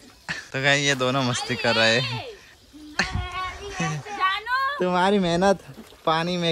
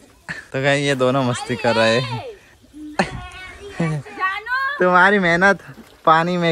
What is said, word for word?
तो कहीं ये दोनों मस्ती कर रहे हैं। तुम्हारी मेहनत पानी में